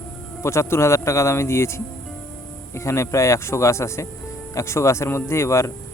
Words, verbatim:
পঁচাত্তর হাজার টাকা দামে দিয়েছি। এখানে প্রায় একশো গাছ আছে। একশো গাছের মধ্যে এবার